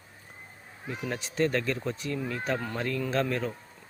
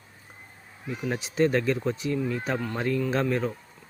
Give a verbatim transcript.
మీకు నచ్చితే దగ్గరికి వచ్చి మిగతా మరి ఇంకా మీరు